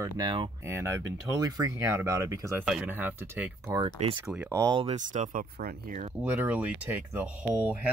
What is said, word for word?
now, and I've been totally freaking out about it because I thought you're gonna have to take apart basically all this stuff up front here, literally take the whole head